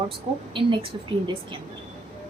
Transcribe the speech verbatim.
Scope in next fifteen days के अंदर।